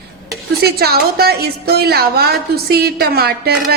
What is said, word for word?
ਤੁਸੀਂ ਚਾਹੋ ਤਾਂ ਇਸ ਤੋਂ ਇਲਾਵਾ ਤੁਸੀਂ ਟਮਾਟਰ